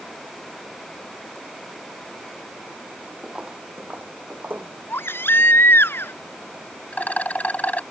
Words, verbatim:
(no speech)